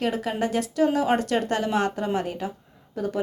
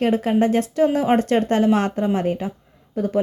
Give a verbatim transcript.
ഇളക്കിയെടുക്കേണ്ട, just ഒന്ന് ഉടച്ചെടുത്താൽ മാത്രം മതി കേട്ടോ. അപ്പോൾ ഇതുപോലെ